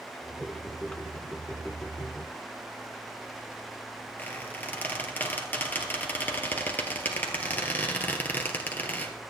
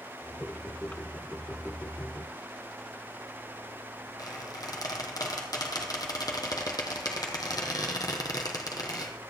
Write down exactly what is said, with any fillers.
(no speech)